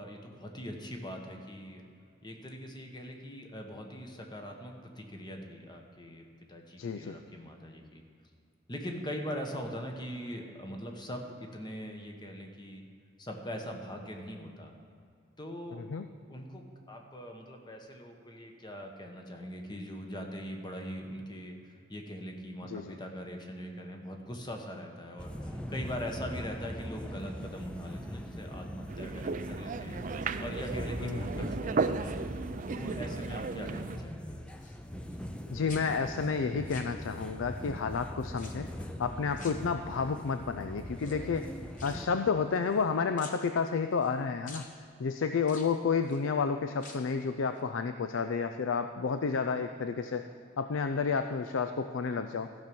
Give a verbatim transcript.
और ये तो बहुत ही अच्छी बात है कि एक तरीके से ये कह लें कि अ, बहुत ही सकारात्मक प्रतिक्रिया थी आपके पिताजी जी, की और जी। आपकी माताजी की। लेकिन कई बार ऐसा होता है ना कि अ, मतलब सब इतने ये कह लें कि सबका ऐसा भाग्य नहीं होता। तो हुँ, हुँ। उनको आप अ, मतलब वैसे लोगों के लिए क्या कहना चाहेंगे कि जो जाते ही बड़ा ही उनके ये कह लें कि जी, जी। माता-पिता का रिएक्शन जो ये कह रहे हैं बहुत गुस्सा-सा रहता है और कई बार ऐसा भी रहता है कि लोग गलत कदम उठा लेते हैं ना, जैसे आत्महत्या वगैरह कर लेते हैं और या फिर देखिए घर छोड़ के चले जाते हैं। तो ऐसे में आप क्या कहना चाहेंगे? जी, मैं ऐसे में यही कहना चाहूँगा कि हालात को समझें, अपने आप को इतना भावुक मत बनाइए क्योंकि देखिए अ, शब्द होते हैं वो हमारे माता-पिता से ही तो आ रहे हैं, है ना? जिससे कि और वो कोई दुनिया वालों के शब्द तो नहीं जो कि आपको हानि पहुँचा दे या फिर आप बहुत ही ज़्यादा एक तरीके से अपने अंदर ही आत्मविश्वास को खोने लग जाओ।